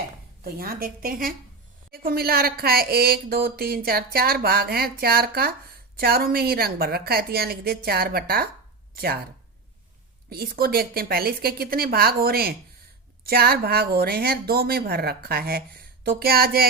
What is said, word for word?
तो यहाँ देखते हैं, देखो मिला रखा है एक दो तीन चार, चार भाग हैं, चार का चारों में ही रंग भर रखा है, तो यहाँ लिख दे चार बटा चार। इसको देखते हैं पहले, इसके कितने भाग हो रहे हैं, चार भाग हो रहे हैं, दो में भर रखा है, तो क्या आ जाएगा